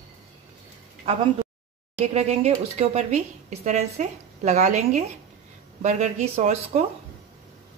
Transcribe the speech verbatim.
अब हम केक रखेंगे, उसके ऊपर भी इस तरह से लगा लेंगे बर्गर की सॉस को।